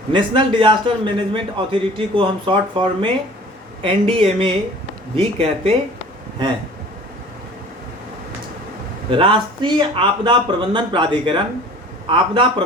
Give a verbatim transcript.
National disaster management authority को हम short form में एन डी एम ए भी कहते हैं। राष्ट्रीय आपदा प्रबंधन प्राधिकरण आपदा